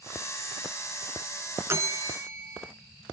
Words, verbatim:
(no speech)